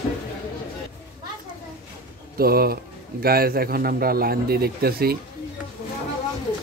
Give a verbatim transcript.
তো গাইস এখন আমরা লাইন দিয়ে দেখতেছি